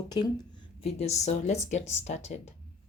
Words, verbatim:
cooking videos. So let's get started.